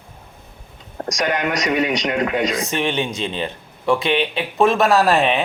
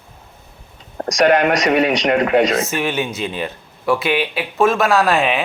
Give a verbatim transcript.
Sir I am a civil engineer graduate. Civil engineer. Okay. एक पुल बनाना है